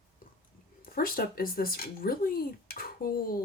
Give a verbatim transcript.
First up is this really cool